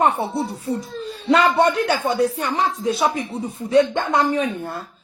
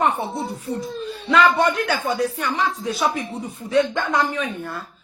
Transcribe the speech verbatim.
for good food. Now body there for the same amount they shopping good food. They gba na mi oni ha.